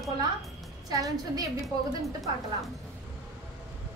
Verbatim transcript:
போலாம். சேலஞ்ச் வந்து எப்படி போகுதுன்னு பார்க்கலாம்.